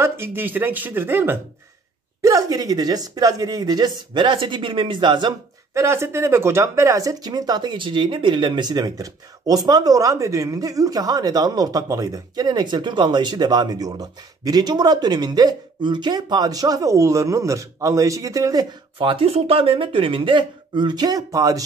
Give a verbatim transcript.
ilk değiştiren kişidir değil mi? Biraz geri gideceğiz. Biraz geriye gideceğiz. Veraseti bilmemiz lazım. Veraset ne demek hocam? Veraset kimin tahta geçeceğini belirlenmesi demektir. Osman ve Orhan Bey döneminde ülke hanedanın ortak malıydı. Geleneksel Türk anlayışı devam ediyordu. birinci Murat döneminde ülke padişah ve oğullarınındır anlayışı getirildi. Fatih Sultan Mehmet döneminde ülke padişah